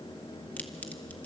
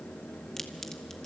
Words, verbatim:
(no speech)